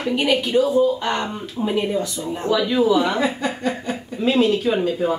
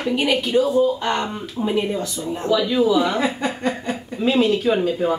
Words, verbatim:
Pengine kidogo um, umenielewa swali langu. Wajua mimi nikiwa nimepewa